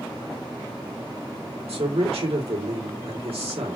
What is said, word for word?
Sir Richard of the Lee and his son